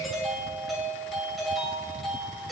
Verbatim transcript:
(no speech)